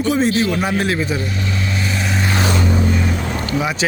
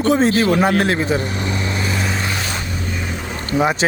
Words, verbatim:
কবি দিব নান্দিলির ভিতরে আচ্ছা